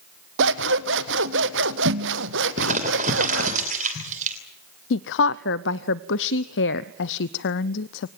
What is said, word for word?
He caught her by her bushy hair as she turned to